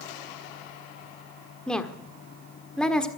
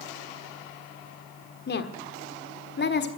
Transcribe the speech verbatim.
Now, let us